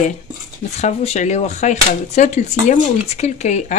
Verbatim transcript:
مسخافوش عليه واخا يخاف ثلاث ايام ويتكل كي